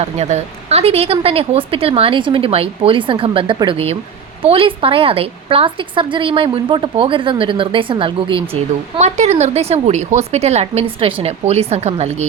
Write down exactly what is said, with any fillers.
അറിഞ്ഞത്. അതിവേഗം തന്നെ ഹോസ്പിറ്റൽ മാനേജ്മെന്റുമായി പോലീസ് സംഘം ബന്ധപ്പെടുകയും പോലീസ് പറയാതെ പ്ലാസ്റ്റിക് സർജറിയുമായി മുൻപോട്ട് പോകരുതെന്നൊരു നിർദ്ദേശം നൽകുകയും ചെയ്തു. മറ്റൊരു നിർദ്ദേശം കൂടി ഹോസ്പിറ്റൽ അഡ്മിനിസ്ട്രേഷന് പോലീസ് സംഘം നൽകി.